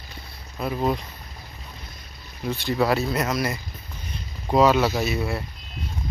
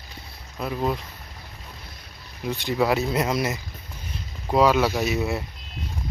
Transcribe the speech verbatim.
और वो दूसरी बारी में हमने गुआर लगाई हुई है।